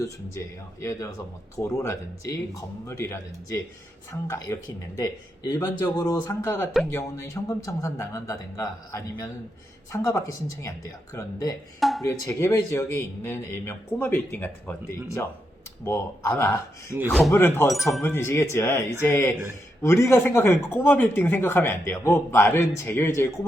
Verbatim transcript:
존재해요. 예를 들어서 뭐 도로라든지 음. 건물이라든지 상가 이렇게 있는데, 일반적으로 상가 같은 경우는 현금 청산 당한다든가 아니면 상가밖에 신청이 안 돼요. 그런데 우리가 재개발 지역에 있는 일명 꼬마 빌딩 같은 것들 음. 있죠. 뭐 아마 음. 건물은 더 전문이시겠지만 이제 네. 우리가 생각하는 꼬마 빌딩 생각하면 안 돼요. 뭐 말은 재개발 지역 꼬마